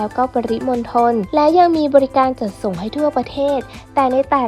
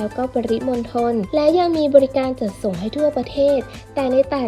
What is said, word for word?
แล้วก็ปริมณฑลและยังมีบริการจัดส่งให้ทั่วประเทศแต่ในแต่